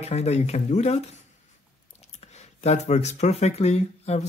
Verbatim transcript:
kinda you can do that. That works perfectly, I would